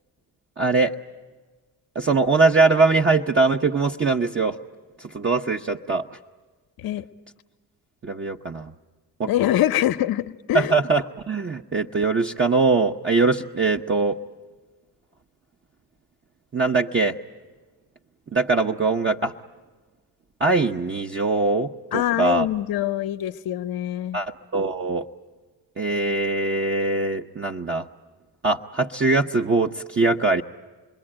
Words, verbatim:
あれ、その同じアルバムに入ってたあの曲も好きなんですよ。ちょっとど忘れしちゃった。え、調べようかな。何がよくえっと、ヨルシカの、あ、ヨルシ、えっと、なんだっけ。だから僕は音楽、あ、愛に乗とああ、愛か、情いいですよね。あと、えー、なんだ。あ、はちがつ棒月明かり。